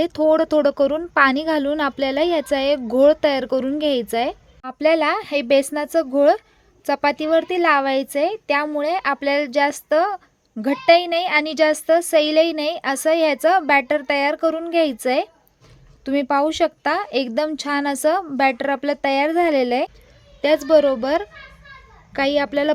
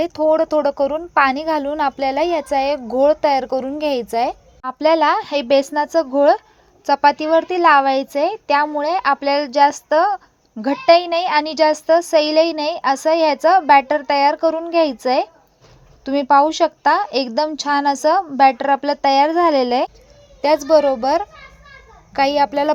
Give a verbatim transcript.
थोडं थोडं करून पाणी घालून आपल्याला याचा एक घोळ तयार करून घ्यायचा आहे। आपल्याला हे बेसनाचं घोळ चपातीवरती लावायचं आहे, त्यामुळे आपल्याला जास्त घट्टही नाही आणि जास्त सैलही नाही असं ह्याचं बॅटर तयार करून घ्यायचं आहे। तुम्ही पाहू शकता एकदम छान असं बॅटर आपलं तयार झालेलं आहे। त्याचबरोबर काही आपल्याला